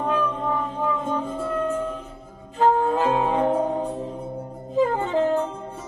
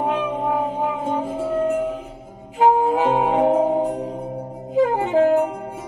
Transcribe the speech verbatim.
(no speech)